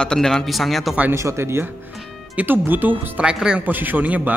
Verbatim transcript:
tendangan pisangnya atau final shotnya dia itu butuh striker yang positioningnya bagus.